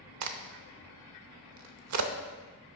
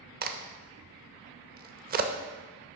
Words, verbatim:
(no speech)